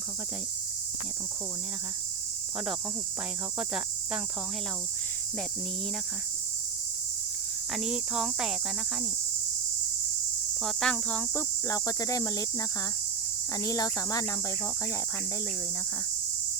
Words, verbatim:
เขาก็จะเนี่ยตรงโคนเนี่ยนะคะพอดอกเขาหุบไปเขาก็จะตั้งท้องให้เราแบบนี้นะคะอันนี้ท้องแตกแล้วนะคะนี่พอตั้งท้องปุ๊บเราก็จะได้เมล็ดนะคะอันนี้เราสามารถนำไปเพาะขยายพันธุ์ได้เลยนะคะ